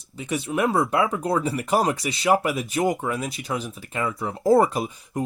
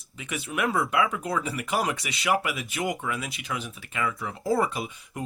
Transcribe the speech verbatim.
Because remember, Barbara Gordon in the comics is shot by the Joker, and then she turns into the character of Oracle, who